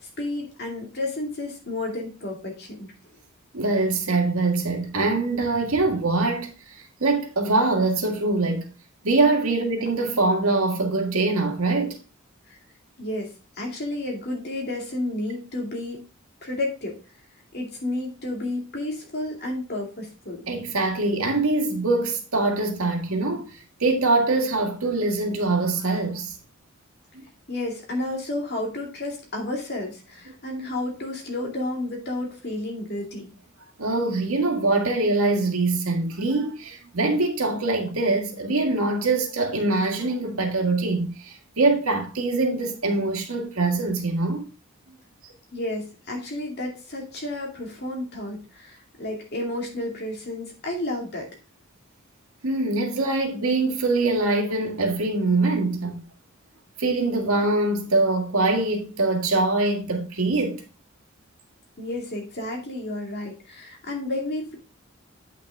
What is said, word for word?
Speed and presence is more than perfection. Well said, well said. And uh, you know what? Like, wow, that's so true. Like, we are rewriting the formula of a good day now, right? Yes, actually, a good day doesn't need to be productive. It's need to be peaceful and purposeful. Exactly. And these books taught us that, you know, they taught us how to listen to ourselves. Yes, and also how to trust ourselves and how to slow down without feeling guilty. Oh, you know what I realized recently? When we talk like this, we are not just uh, imagining a better routine, we are practicing this emotional presence, you know? Yes, actually, that's such a profound thought. Like emotional presence. I love that. Hmm, it's like being fully alive in every moment, feeling the warmth, the quiet, the joy, the breathe. Yes, exactly, you are right. And when we